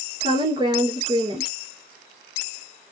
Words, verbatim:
Common Ground Agreement.